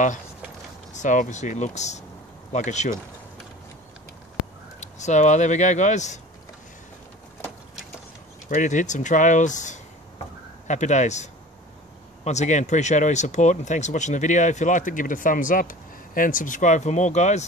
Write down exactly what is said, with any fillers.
Uh, so obviously it looks like it should. So uh, there we go, guys. Ready to hit some trails. Happy days. Once again, appreciate all your support and thanks for watching the video. If you liked it, give it a thumbs up and subscribe for more, guys.